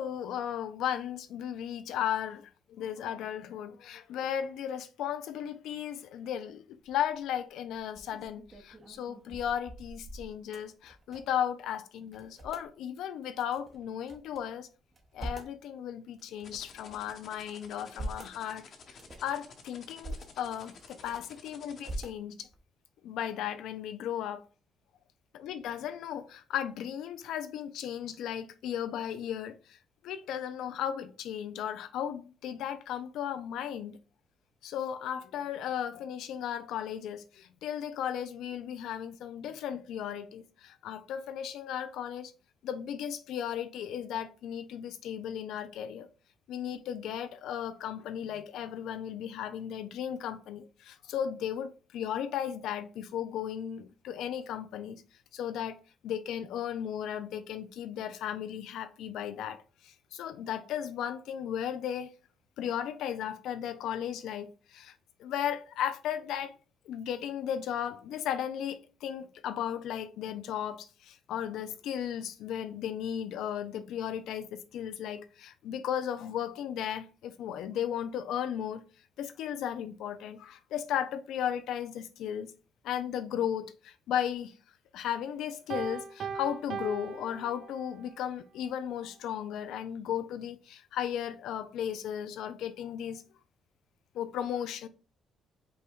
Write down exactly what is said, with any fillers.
So uh, once we reach our this adulthood, where the responsibilities they flood like in a sudden, so priorities changes without asking us or even without knowing to us, everything will be changed from our mind or from our heart. Our thinking uh, capacity will be changed by that when we grow up. We doesn't know our dreams has been changed like year by year. We doesn't know how it changed or how did that come to our mind. So after uh, finishing our colleges, till the college we will be having some different priorities. After finishing our college, the biggest priority is that we need to be stable in our career. We need to get a company, like everyone will be having their dream company. So they would prioritize that before going to any companies, so that they can earn more or they can keep their family happy by that. So that is one thing where they prioritize after their college life, where after that getting the job they suddenly think about like their jobs or the skills where they need, uh, they prioritize the skills, like because of working there, if w- they want to earn more, the skills are important. They start to prioritize the skills and the growth. By having these skills, how to grow or how to become even more stronger and go to the higher uh, places or getting these or promotion.